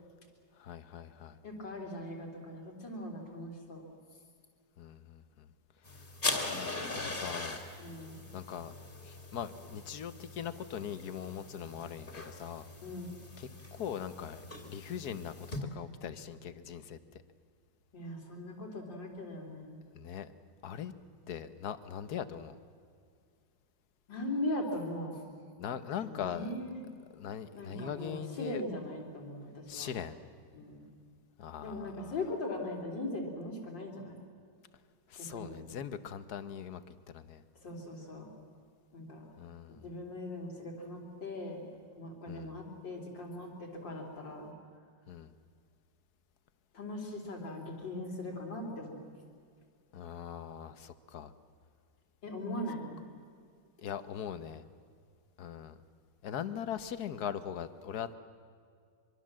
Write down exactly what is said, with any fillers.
はいはいはい。よくあるじゃん、映画とかで。そっちの方が楽しそう。うんうんうん。さあ、なんかまあ日常的なことに疑問を持つのもあるんやけどさ、うん、結構なんか理不尽なこととか起きたりしてんけ、人生って。いや、そんなことだらけだよね。ね、あれってな、なんでやと思う？なんでやと思う。な、なんえかー、何、なん何が原かもう試練因で？じゃないって思う、私は。試練。うん。でもなんかそういうこああ、とがないと人生って楽しくないんじゃない？逆に。そうね、全部簡単にうまくいったらね。そうそうそう。なんか、うん自分の夢もすぐ叶って、まあ、お金もあって、時間もあってとかだったら、うん。楽しさが激減するかなって思う。ああ、そっか。え、思わない？いや、思うね。うん。え、なんなら試練がある方が俺は